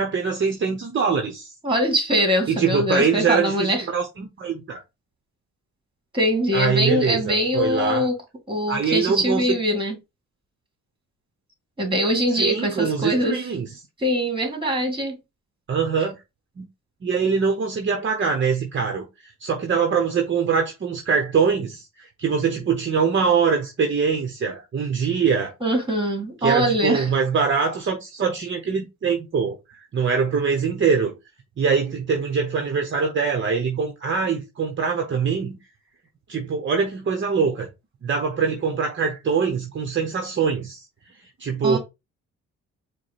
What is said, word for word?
apenas seiscentos dólares. Olha a diferença, E, tipo, meu pra Deus, ele já coitada era da difícil mulher. comprar os cinquenta. Entendi. É Aí, bem, é beleza, bem foi lá. o, o Aí que a ele não gente conseguiu. vive, né? É bem hoje em dia com Sim, com essas os coisas. streamings. Sim, verdade. Aham. E aí ele não conseguia pagar, né, esse caro. Só que dava pra você comprar, tipo, uns cartões que você, tipo, tinha uma hora de experiência, um dia, Uhum. que era, tipo, Olha, mais barato, só que só tinha aquele tempo. Não era pro mês inteiro. E aí te- teve um dia que foi aniversário dela. Aí ele com... Ah, e comprava também, tipo, olha que coisa louca. Dava pra ele comprar cartões com sensações. ó, Tipo,